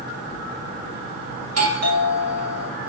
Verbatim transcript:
(no speech)